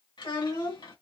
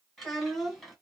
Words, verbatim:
Mommy.